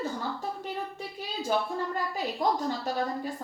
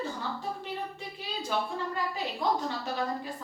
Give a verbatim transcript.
ধনাত্মক মেরুর থেকে যখন আমরা একটা একক ধনাত্মক আধানকে